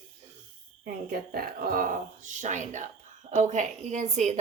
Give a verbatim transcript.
and get that all shined up. Okay, you can see that.